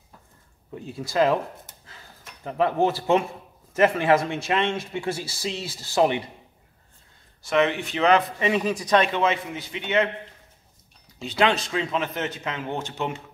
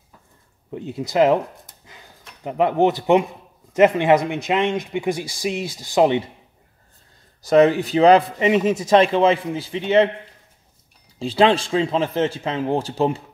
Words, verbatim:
But you can tell that that water pump definitely hasn't been changed because it's seized solid. So if you have anything to take away from this video, is don't scrimp on a thirty pound water pump.